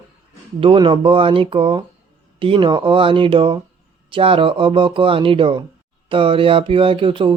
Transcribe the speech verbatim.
दोन ब आणि क, तीन अ आणि ड, चार अ ब क आणि ड. तर या पी वाय क्यूचं